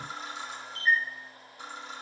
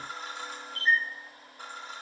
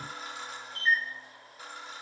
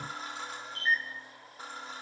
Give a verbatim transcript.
(no speech)